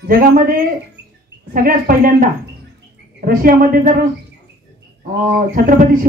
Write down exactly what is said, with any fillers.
जगामध्ये सगळ्यात पहिल्यांदा रशियामध्ये जर छत्रपती